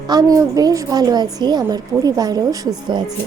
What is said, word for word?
আমিও বেশ ভালো আছি, আমার পরিবারও সুস্থ আছে।